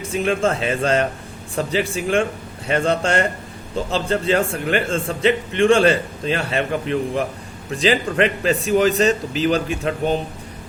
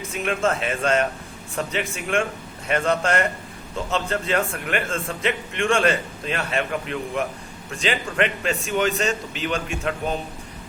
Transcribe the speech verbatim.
Singular था has आया, subject singular has आता है, तो अब जब यहाँ सब्जेक्ट प्लूरल है तो यहाँ हैव का प्रयोग होगा। प्रेजेंट परफेक्ट पैसिव वॉइस है तो बी वर्ब की थर्ड फॉर्म,